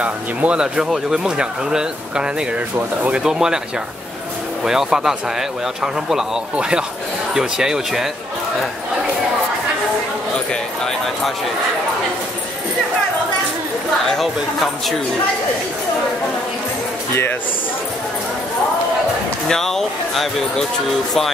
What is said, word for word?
啊，你摸了之后就会梦想成真。刚才那个人说的，我给多摸两下，我要发大财，我要长生不老，我要有钱有权。嗯 Okay, I I touch it. I hope it comes true. Yes. Now I will go to find.